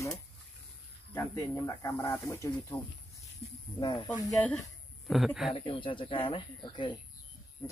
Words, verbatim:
đấy can tiền nhưng lại camera tới mới chơi YouTube này không dơ là cái kêu cho cho cá đấy ok